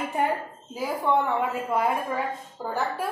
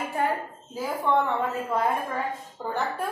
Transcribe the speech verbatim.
Therefore, our required product product